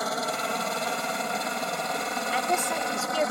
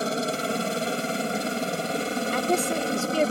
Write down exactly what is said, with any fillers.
At this sentence, we are